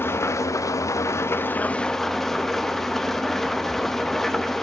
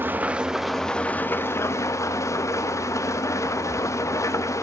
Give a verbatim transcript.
(no speech)